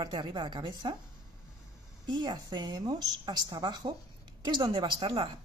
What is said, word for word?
parte de arriba de la cabeza y hacemos hasta abajo, que es donde va a estar la